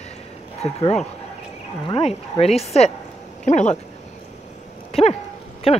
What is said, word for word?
Good girl. All right, ready, sit. Come here, look. Come here, come here.